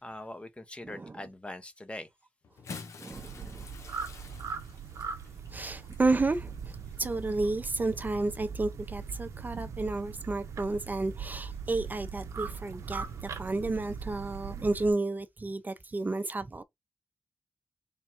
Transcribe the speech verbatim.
uh, what we considered advanced today. Mm-hmm. Totally. Sometimes I think we get so caught up in our smartphones and A I that we forget the fundamental ingenuity that humans have.